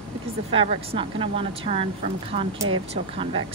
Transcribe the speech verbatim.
because the fabric's not going to want to turn from concave to a convex